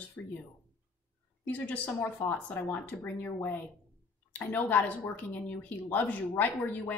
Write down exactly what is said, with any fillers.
for you. These are just some more thoughts that I want to bring your way. I know God is working in you. He loves you right where you